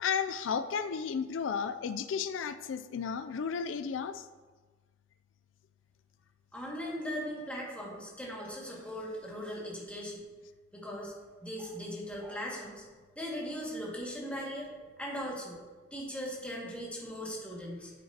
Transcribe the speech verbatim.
And how can we improve our education access in our rural areas? Online learning platforms can also support rural education because these digital classrooms they reduce location barrier and also teachers can reach more students.